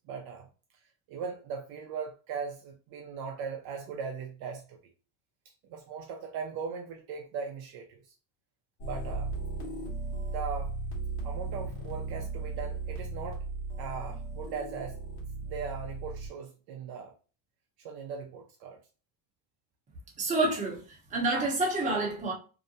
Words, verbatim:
but uh, even the field work has been not a- as good as it has to be, because most of the time government will take the initiatives, but uh, the amount of work has to be done, it is not uh, good as as the uh, report shows in the shown in the reports cards. So true. And that is such a valid point.